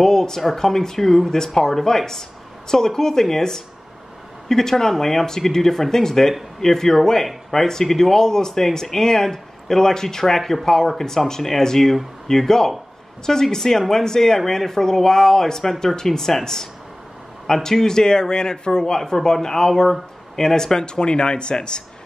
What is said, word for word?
bolts are coming through this power device. So the cool thing is, you could turn on lamps, you could do different things with it if you're away, right? So you could do all of those things, and it'll actually track your power consumption as you, you go. So as you can see, on Wednesday I ran it for a little while, I spent thirteen cents. On Tuesday I ran it for, a while, for about an hour, and I spent twenty-nine cents.